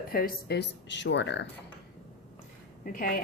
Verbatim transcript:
post is shorter. Okay.